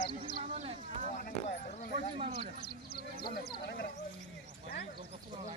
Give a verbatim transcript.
Terima kasih.